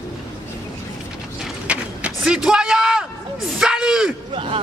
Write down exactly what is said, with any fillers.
Citoyens, salut!